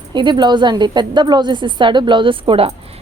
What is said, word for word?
ఇది బ్లౌజ్ అండి, పెద్ద బ్లౌజెస్ ఇస్తాడు. బ్లౌజెస్ కూడా